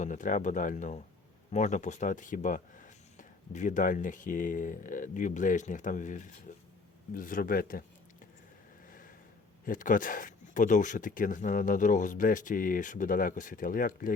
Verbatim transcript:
не треба дальнього. Можна поставити хіба дві дальніх і дві ближніх, там зробити. Я так подовше таки на, на дорогу зближче, і щоб далеко світило. Як для